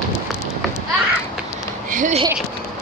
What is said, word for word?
Ah!